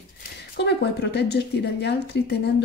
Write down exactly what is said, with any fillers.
Come puoi proteggerti dagli altri tenendo